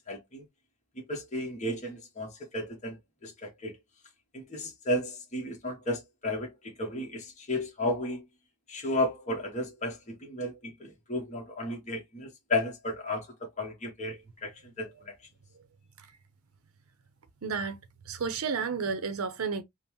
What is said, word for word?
helping people stay engaged and responsive rather than distracted. In this sense, sleep is not just private recovery, it shapes how we show up for others. By sleeping well, people improve not only their inner balance but also the quality of their interactions and connections. That social angle is often